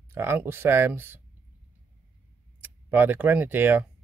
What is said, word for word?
at Uncle Sam's by the Grenadier